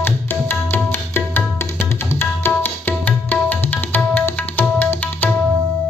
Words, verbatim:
(no speech)